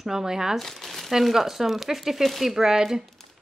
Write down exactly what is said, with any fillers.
normally has. Then got some fifty fifty bread.